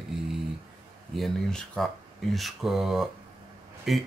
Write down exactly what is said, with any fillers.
i jen inška, inško, i,